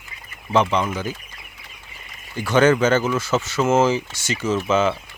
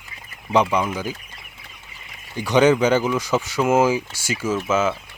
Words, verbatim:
বা বাউন্ডারি। এই ঘরের বেড়াগুলো সবসময় সিকিউর বা